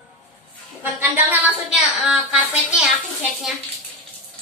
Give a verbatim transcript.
Bukan kandangnya, maksudnya uh, karpetnya ya, catnya.